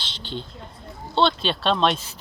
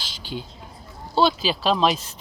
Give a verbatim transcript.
От яка майстерня.